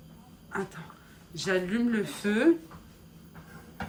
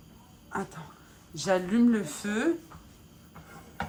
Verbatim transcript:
Attends, j'allume le feu.